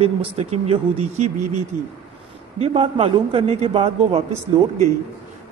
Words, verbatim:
बिन मुस्तकिम यहूदी की बीवी थी। ये बात मालूम करने के बाद वो वापस लौट गई